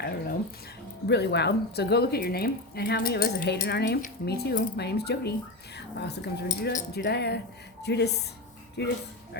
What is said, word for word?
I don't know, really wild. So go look at your name and how many of us have hated our name. Me too. My name's Jody. Also comes from Judah, Judah, Judas, Judas.